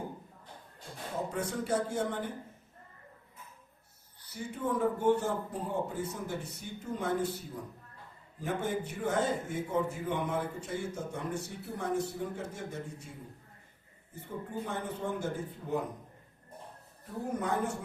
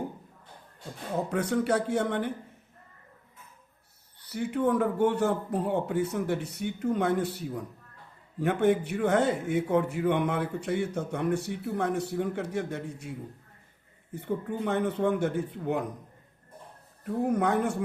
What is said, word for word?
Operation क्या किया मैंने, सी to undergoes operation that is C to minus C one. यहाँ पर एक जीरो है, एक और जीरो हमारे को चाहिए था, तो हमने सी टू माइनस सी वन कर दिया, दैट इज जीरो। इसको to minus one that is one, to minus